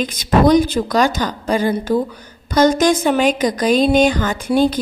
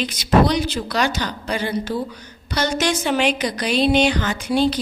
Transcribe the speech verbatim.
वृक्ष फूल चुका था, परंतु फलते समय ककई ने हाथनी की